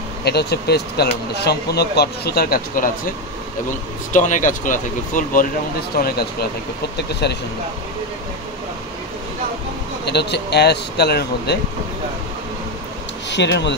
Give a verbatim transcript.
এটা হচ্ছে paste colour মধ্যে, সম্পূর্ণ কট সুতার কাজ করা আছে এবং স্টোনের কাজ করা থাকবে, ফুল বডিটার মধ্যে স্টোনের কাজ করা থাকবে, প্রত্যেকটা শাড়ি সুন্দর। এটা হচ্ছে অ্যাশ কালারের মধ্যে, শেডের মধ্যে